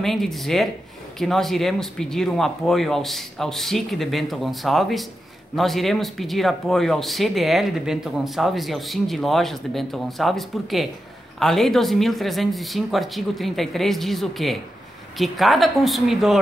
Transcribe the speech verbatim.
Também de dizer que nós iremos pedir um apoio ao, ao S I C de Bento Gonçalves, nós iremos pedir apoio ao C D L de Bento Gonçalves e ao Sind Lojas de Bento Gonçalves, porque a Lei doze mil trezentos e cinco, artigo trinta e três, diz o quê? Que cada consumidor